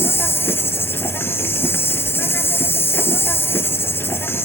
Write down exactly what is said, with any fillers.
(no speech)